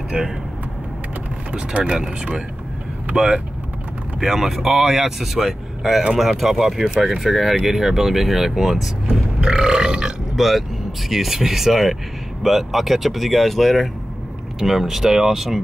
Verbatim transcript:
There. Let's turn down this way. But, yeah, I'm gonna, oh yeah, it's this way. All right, I'm gonna have top up here if I can figure out how to get here. I've only been here like once. But, excuse me, sorry. But I'll catch up with you guys later. Remember to stay awesome.